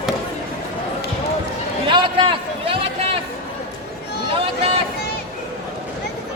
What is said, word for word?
Cuidado atrás, cuidado atrás. Cuidado atrás.